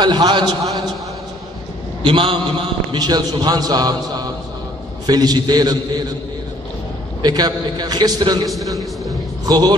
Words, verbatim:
Al-Hajj imam Michel Subhan Saab feliciteren. Ik heb gisteren gehoord